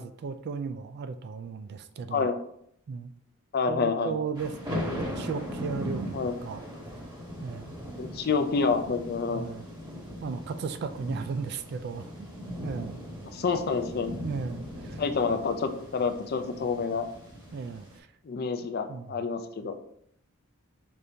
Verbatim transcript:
ず東京にもあるとは思うんですけど、はい。うん、はいはい東は京ですとエチオピア料理い。とはか、い。エチオピア。はいはいはいえええあの葛飾区にあるんですけど、えそうなんですね。ええ埼玉だとちょっと、だからちょっと遠めなえええイメージがうんありますけど。